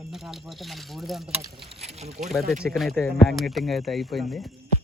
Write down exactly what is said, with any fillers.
కాలిపోతే మన బూడిద ఉంటుంది అక్కడ. ఇప్పుడైతే చికెన్ అయితే మ్యాగ్నెటింగ్ అయితే అయిపోయింది.